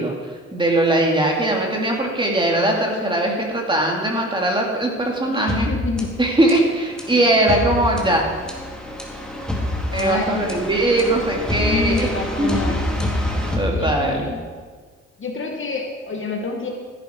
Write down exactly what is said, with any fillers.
de Lola y ya que ya me tenía porque ya era la tercera vez que trataban de matar al personaje y era como ya me vas a sobrevivir, no sé qué. Total. Yo creo que, oye, me tengo que